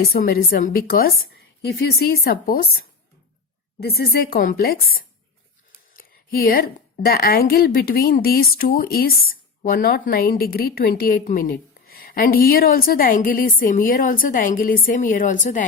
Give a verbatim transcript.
isomerism, because if you see, suppose this is a complex. Here the angle between these two is one hundred nine degree twenty-eight minute, and here also the angle is same, here also the angle is same, here also the